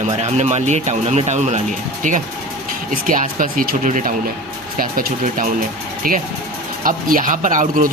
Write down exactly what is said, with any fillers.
हमारा हमने मान लिए टाउन, हमने टाउन बना लिया है, ठीक है। इसके आसपास ये छोटे छोटे टाउन है, इसके आसपास छोटे छोटे टाउन है, ठीक है। अब यहाँ पर आउट ग्रोथ